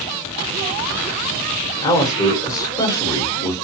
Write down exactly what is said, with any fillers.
Alistair especially was